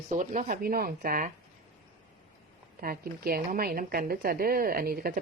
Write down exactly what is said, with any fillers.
สดเนาะค่ะพี่น้องจ้าถ้ากินแกงหน่อไม้น้ำกันเด้อจ้าเด้ออันนี้ก็จะ